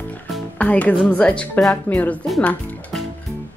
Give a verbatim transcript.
Aygazımızı açık bırakmıyoruz değil mi?